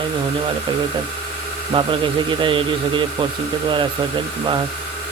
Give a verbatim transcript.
में होने वाले परिवर्तन मापन कैसे किया जाए? रेडियो सक्रिय फोर्सिंग के द्वारा स्वचालित